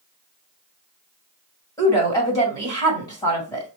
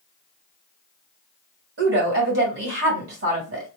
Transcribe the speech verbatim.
Udo evidently hadn't thought of it.